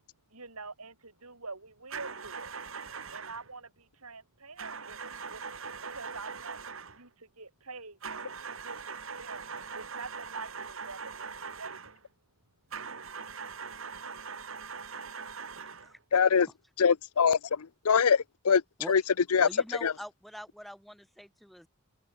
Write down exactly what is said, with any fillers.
you know, and to do what we will do. And I want to be transparent with you because I want you to get paid. It's nothing like it. That is just awesome. Go ahead. But Teresa, did you have well, something you know, else? I, what I what I want to say too is